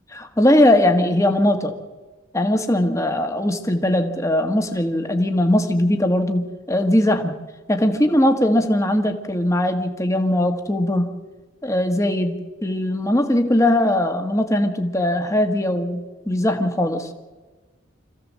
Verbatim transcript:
والله هي يعني هي مناطق. يعني مثلا آه، وسط البلد، آه، مصر القديمة، مصر الجديدة برضو آه، دي زحمة. لكن في مناطق مثلا عندك المعادي، التجمع، أكتوبر، آه، زايد، المناطق دي كلها مناطق يعني بتبقى هادية ومش زحمة خالص.